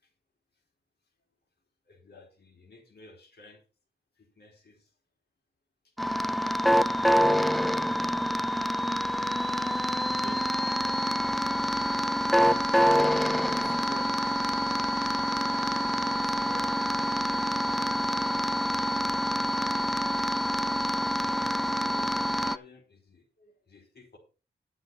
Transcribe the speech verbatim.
Exactly. You need to know your strengths, weaknesses. So imagine is the is a thief of